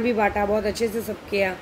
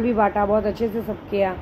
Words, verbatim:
भी बांटा बहुत अच्छे से सब किया।